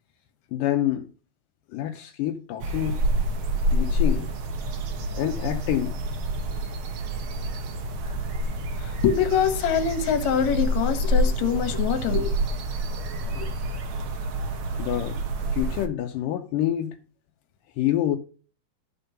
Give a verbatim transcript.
Then let's keep talking, teaching, and acting. Because silence has already cost us too much water. The future does not need hero